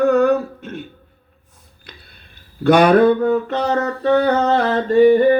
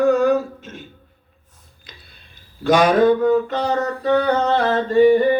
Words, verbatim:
ਗਰਵ ਕਰਤ ਹੈ ਦੇਹ